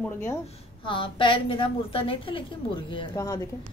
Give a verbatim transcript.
मुड़ गया। हाँ पैर मेरा मुड़ता नहीं था लेकिन मुड़ गया। कहाँ देखे?